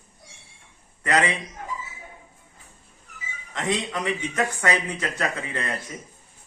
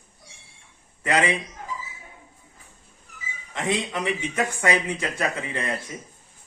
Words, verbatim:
ત્યારે અહીં અમે બીતક સાહેબની ચર્ચા કરી રહ્યા છીએ.